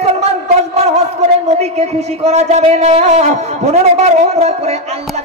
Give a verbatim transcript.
মুসলমান দশ বার হজ করে নবীকে খুশি করা যাবে না, পনেরো বার উমরা করে আল্লাহ